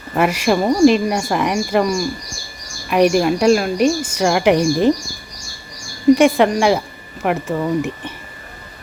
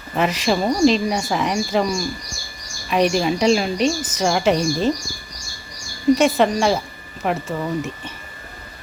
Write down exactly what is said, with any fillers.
వర్షము నిన్న సాయంత్రం ఐదు గంటల నుండి స్టార్ట్ అయింది. ఇంతే సన్నగా పడుతూ ఉంది.